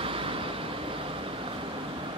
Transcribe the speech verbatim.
(no speech)